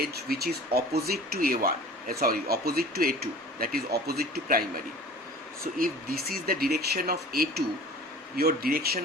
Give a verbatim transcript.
edge which is opposite to A one, uh, sorry, opposite to A two, that is opposite to primary. So if this is the direction of A two, your direction